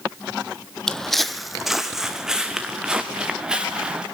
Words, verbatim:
(no speech)